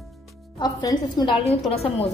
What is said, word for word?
अब फ्रेंड्स इसमें डाल रही हूँ थोड़ा सा